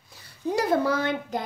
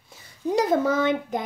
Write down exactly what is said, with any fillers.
Never mind, Dad.